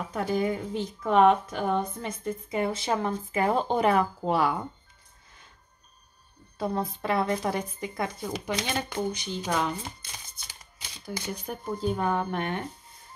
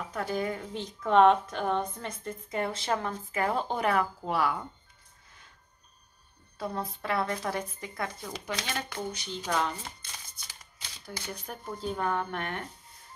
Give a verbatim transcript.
Tady výklad z mystického šamanského orákula. To moc právě tady ty karty úplně nepoužívám. Takže se podíváme.